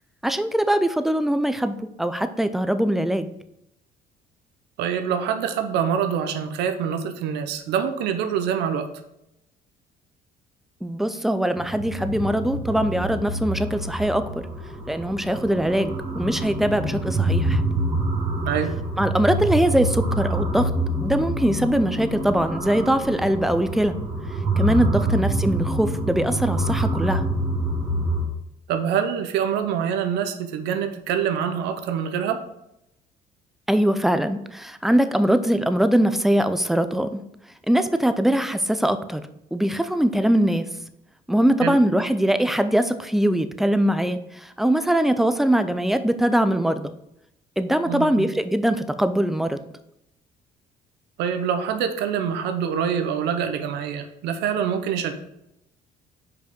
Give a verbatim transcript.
عشان كده بقى بيفضّلوا إن هم يخبّوا أو حتى يتهرّبوا من العلاج. طيب لو حد خبى مرضه عشان خايف من نظرة الناس ده ممكن يضره ازاي مع الوقت؟ بُص، هو لمّا حد يخبّي مرضه طبعًا بيعرّض نَفْسه لمشاكل صحية أكبر، لإن هو مش هياخد العلاج ومش هيتابع بشكل صحيح. أيوه. مع الأمراض اللي هي زي السُكّر أو الضغط، ده ممكن يسبب مشاكل طبعًا زي ضعف القلب أو الكلى. كمان الضغط النفسي من الخوف ده بيأثّر على الصحة كلّها. طب هل في أمراض معينة الناس بتتجنب تتكلم عنها أكتر من غيرها؟ أيوه فعلًا، عندك أمراض زي الأمراض النفسية أو السرطان، الناس بتعتبرها حساسة أكتر وبيخافوا من كلام الناس. مهم طبعًا حلو. الواحد يلاقي حد يثق فيه ويتكلم معاه، أو مثلًا يتواصل مع جمعيات بتدعم المرضى. الدعم طبعًا مم. بيفرق جدًا في تقبُّل المرض. طيب لو حد اتكلم مع حد قريب أو لجأ لجمعية ده فعلا ممكن يشجع؟